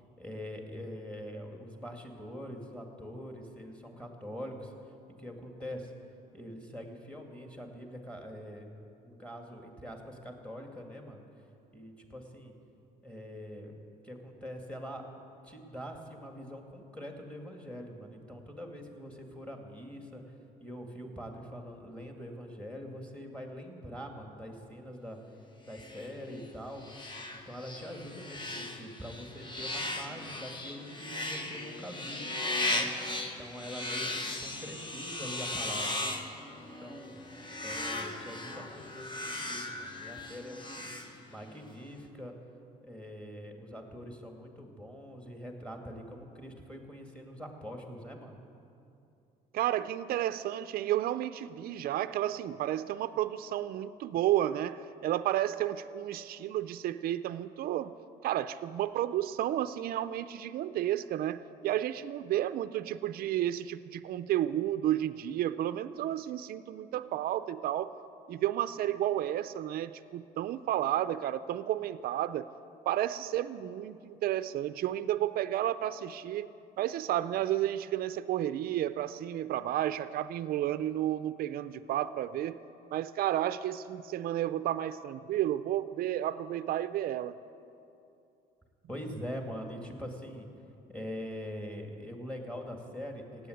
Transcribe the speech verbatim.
é, é, os bastidores, os atores, eles são católicos, e o que acontece? Eles seguem fielmente a Bíblia, é, no caso, entre aspas, católica, né, mano? E tipo assim, é, o que acontece? Ela te dá assim, uma visão concreta do Evangelho, mano. Então toda vez que você for à missa e ouvir o padre falando, lendo o Evangelho, você vai lembrar, mano, das cenas da, das séries e tal. Então ela te ajuda nesse sentido, para você ter uma imagem daquilo que você nunca viu, né? Então ela meio que concretiza ali a palavra. Então, é, te ajuda muito nesse sentido. E a série é magnífica, é, os atores são muito bons e retrata ali como Cristo foi conhecendo os apóstolos, né, mano? Cara, que interessante, hein? Eu realmente vi já que ela, assim, parece ter uma produção muito boa, né? Ela parece ter um, tipo, um estilo de ser feita muito... Cara, tipo, uma produção, assim, realmente gigantesca, né? E a gente não vê muito tipo de, esse tipo de conteúdo hoje em dia. Pelo menos eu, assim, sinto muita falta e tal. E ver uma série igual essa, né? Tipo, tão falada, cara, tão comentada, parece ser muito interessante. Eu ainda vou pegar ela para assistir... Mas você sabe, né? Às vezes a gente fica nessa correria, pra cima e pra baixo, acaba enrolando e não, não pegando de fato pra ver. Mas, cara, acho que esse fim de semana eu vou estar mais tranquilo, vou ver, aproveitar e ver ela. Pois é, mano. E tipo assim, é... o legal da série é que